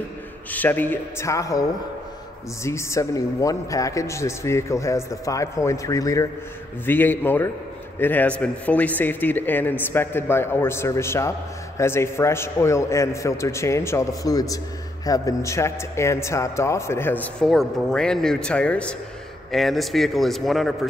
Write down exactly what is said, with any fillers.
Chevy Tahoe Z seventy-one package. This vehicle has the five point three liter V eight motor. It has been fully safetied and inspected by our service shop. Has a fresh oil and filter change. All the fluids have been checked and topped off. It has four brand new tires, and this vehicle is one hundred percent